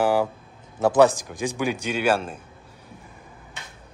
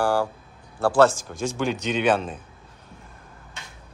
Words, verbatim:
на пластиковые, здесь были деревянные.